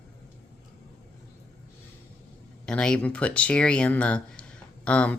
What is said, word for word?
And I even put cherry in the um,